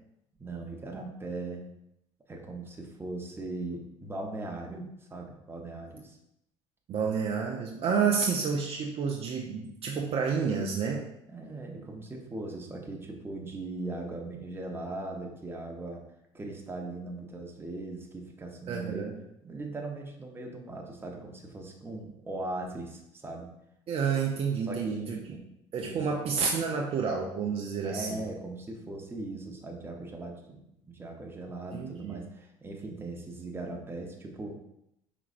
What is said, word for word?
Não, Igarapé é como se fosse balneário, sabe? Balneários. Balneários. Ah, sim, são os tipos de, tipo prainhas, né? É, é como se fosse, só que tipo de água bem gelada, que é água cristalina muitas vezes, que fica assim no meio, Aham. literalmente no meio do mato, sabe? Como se fosse um oásis, sabe? Ah, entendi, Só entendi. que Tu- É tipo uma piscina natural, vamos dizer assim. é como se fosse isso, sabe? De água gelada, de água gelada e tudo mais. Entendi. Enfim, tem esses igarapés, tipo.